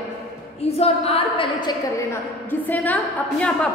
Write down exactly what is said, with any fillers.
is और are पहले check कर लेना, जिससे ना अपने आप